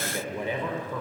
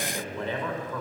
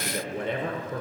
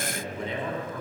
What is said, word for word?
that whatever